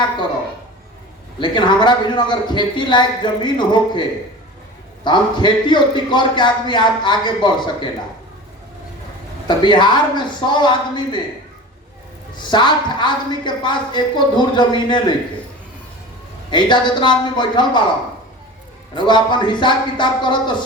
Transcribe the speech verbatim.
करो, लेकिन हमारा भी अगर खेती लायक जमीन होके तो हम खेती होती करके आदमी आप आगे बढ़ सकेला। तो बिहार में सौ आदमी में साठ आदमी के पास एको धूर जमीने नहीं थे। ऐजा जितना आदमी बैठल बाड़ा, अपन हिसाब किताब करो तो